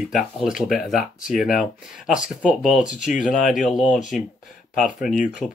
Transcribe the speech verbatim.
that a little bit of that to you now. Ask a Footballer to choose an ideal launching pad for a new club